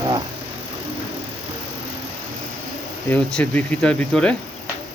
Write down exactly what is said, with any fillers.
এই হচ্ছে দুই ফিতার ভিতরে